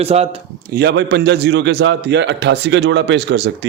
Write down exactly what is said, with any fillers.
के साथ या भाई पंजा जीरो के साथ या अट्ठासी का जोड़ा पेश कर सकती है।